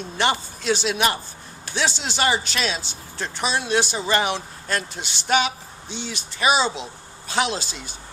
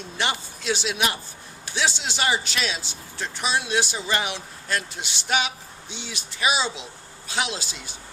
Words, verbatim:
Enough is enough. This is our chance to turn this around and to stop these terrible policies